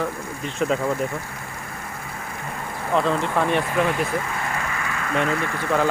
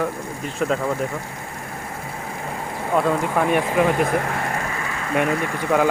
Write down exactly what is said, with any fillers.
দৃশ্য দেখাবো। দেখো অটোমেটিক পানি স্প্রে হইতেছে, ম্যানুয়ালি কিছু করা